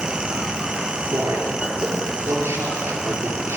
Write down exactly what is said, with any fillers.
One shot.